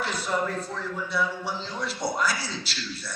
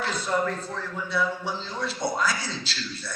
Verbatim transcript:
Arkansas before he went down and won the Orange Bowl. I didn't choose that.